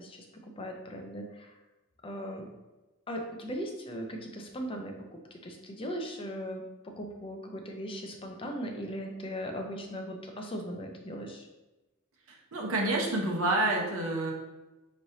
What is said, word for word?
сейчас покупают бренды. А, а у тебя есть э, какие-то спонтанные покупки? То есть ты делаешь э, покупку какой-то вещи спонтанно или ты обычно вот осознанно это делаешь? Ну, конечно, бывает, э